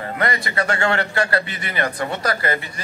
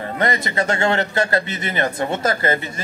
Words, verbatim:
Знаете, когда говорят, как объединяться, вот так и объединяться.